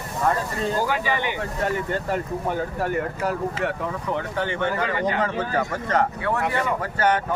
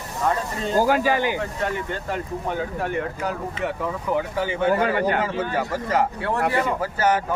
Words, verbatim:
આડત્રીસ ઓગણચાલીસ ઓગણચાલીસ બેતાલીસ ચુમ્માલીસ અડતાલીસ અડતાલીસ રૂપિયા ત્રણસો અડતાલીસ ઓગણપચાસ પચાસ પચાસ પચાસ